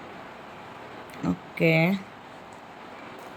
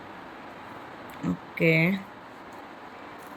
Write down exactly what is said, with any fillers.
Okay.